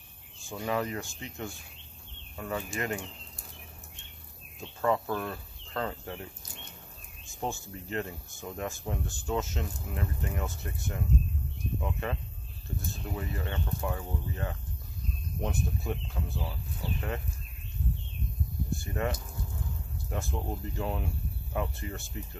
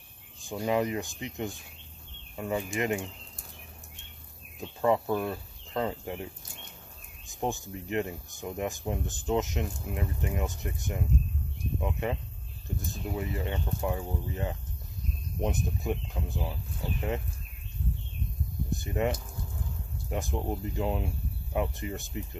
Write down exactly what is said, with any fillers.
So now your speakers are not getting the proper current that it's supposed to be getting. So that's when distortion and everything else kicks in. Okay? So this is the way your amplifier will react once the clip comes on. Okay? You see that? That's what will be going out to your speakers.